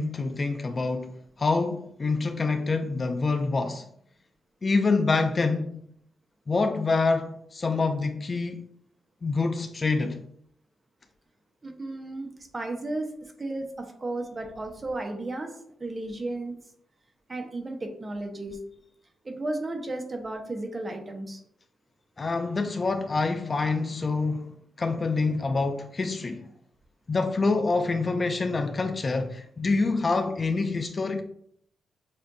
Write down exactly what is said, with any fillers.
to think about how interconnected the world was. Even back then, what were some of the key goods traded? Mm, spices, skills, of course, but also ideas, religions, and even technologies. It was not just about physical items. Um, that's what I find so compelling about history. The flow of information and culture. Do you have any historic